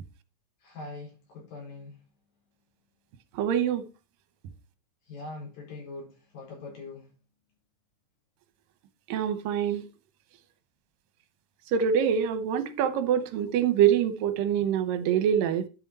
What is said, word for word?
Hi, good morning. How are you? Yeah, I'm pretty good. What about you? Yeah, I'm fine. So today I want to talk about something very important in our daily life.